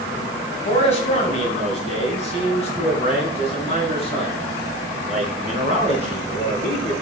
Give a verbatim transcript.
For astronomy in those days seems to have ranked as a minor science, like mineralogy or meteorology.